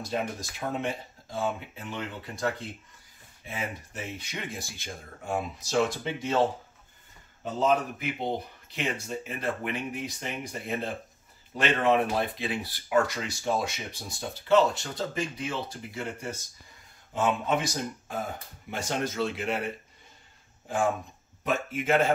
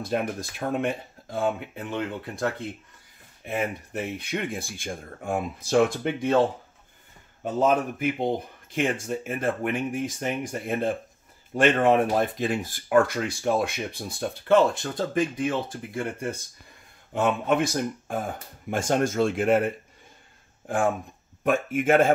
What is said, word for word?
down to this tournament um, in Louisville, Kentucky, and they shoot against each other. Um, so it's a big deal. A lot of the people, kids that end up winning these things, they end up later on in life getting archery scholarships and stuff to college. So it's a big deal to be good at this. Um, obviously, uh, my son is really good at it, um, but you got to have